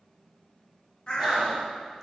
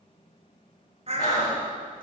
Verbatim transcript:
(no speech)